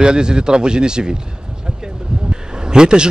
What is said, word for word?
réaliser des travaux génie civil. هي